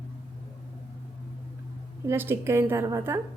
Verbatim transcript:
ఇలా స్టిక్ అయిన తర్వాత